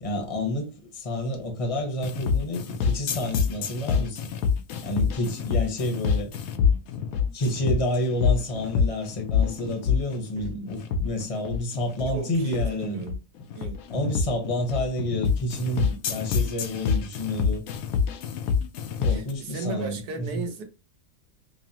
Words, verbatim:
Yani anlık sahneler o kadar güzel kurgulanıyor ki, keçi sahnesini hatırlar mısın? Yani keçi, yani şey böyle keçiye dair olan sahneler, sekansları hatırlıyor musun? Mesela o bir saplantıydı yani. Evet. Ama bir saplantı haline geliyordu. Keçinin gerçekte olduğunu düşünüyordu. Korkunç bir sahne. Başka ne izledin?